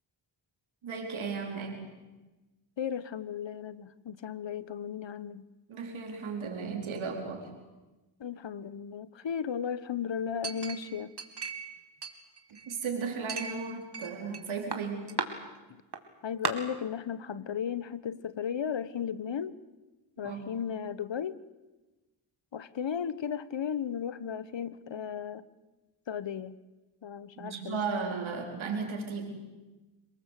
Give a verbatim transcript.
ازيك ايه عاملة ايه؟ خير الحمد لله يا ندى، انت عامله ايه؟ طمنيني عنك. بخير الحمد لله، انتي ايه الأخبار؟ الحمد لله بخير والله، الحمد لله اهي ماشيه. الصيف داخل علينا، هت- هتصيفوا فين؟ عايزه اقول لك ان احنا محضرين حته سفريه، رايحين لبنان، اه. رايحين دبي، واحتمال كده احتمال نروح بقى فين، آه السعوديه. فمش عارفه لسه. هتروحوها بأنهي ترتيب؟